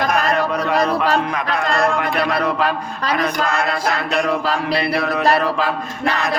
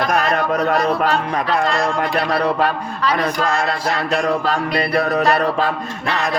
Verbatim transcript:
Rupam, Makaro, Pajama Rupam, Anuswara, Santa Rupam, Binjo Rupam, Nada.